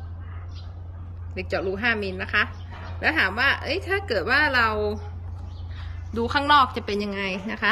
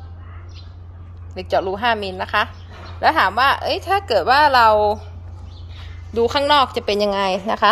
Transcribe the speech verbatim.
เหล็กเจาะรูห้ามิลนะคะแล้วถามว่าเอ้ยถ้าเกิดว่าเราดูข้างนอกจะเป็นยังไงนะคะ